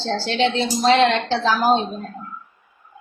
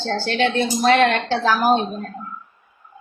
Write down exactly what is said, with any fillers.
সেটা দিয়ে মায়ের একটা জামা হইবে না।